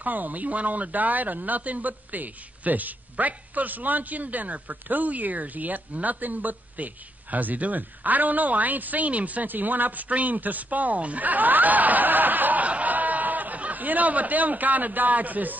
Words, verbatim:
comb. He went on a diet of nothing but fish. Fish? Breakfast, lunch, and dinner. For two years he ate nothing but fish. How's he doing? I don't know. I ain't seen him since he went upstream to spawn. You know, but them kind of diets is